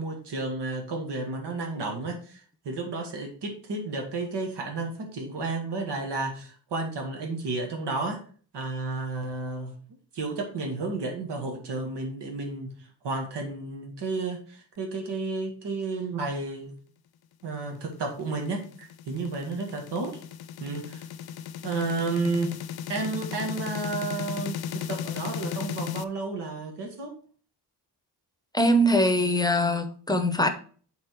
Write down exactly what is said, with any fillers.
môi trường, ờ, công việc mà nó năng động á, thì lúc đó sẽ kích thích được cái cái khả năng phát triển của em. Với lại là quan trọng là anh chị ở trong đó á, à, chịu chấp nhận hướng dẫn và hỗ trợ mình để mình hoàn thành cái cái cái cái cái bài ờ, thực tập của mình nhé, thì như vậy nó rất là tốt. Ừ. Ờm, em em ờ, thực tập ở đó là trong vòng bao lâu là kết thúc? Em thì ờ, cần phải